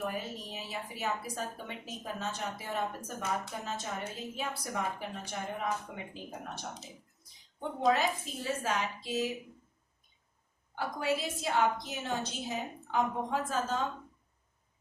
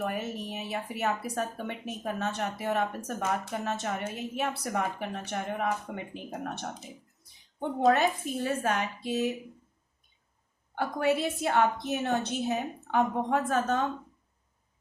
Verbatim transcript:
Loyal नहीं है, या फिर ये आपके साथ कमिट नहीं करना चाहते और आप इनसे बात करना चाह रहे हो, या ये आपसे बात करना चाह रहे हो और आप कमिट नहीं करना चाहते। But what I feel is that कि एक्वेरियस ये आपकी एनर्जी है, आप बहुत ज़्यादा